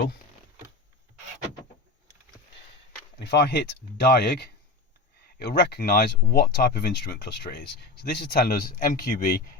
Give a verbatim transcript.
And if I hit diag, it'll recognise what type of instrument cluster it is. So this is telling us M Q B